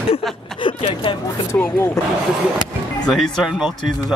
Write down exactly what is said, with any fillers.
Get careful, walking to a wall. So he's throwing Maltesers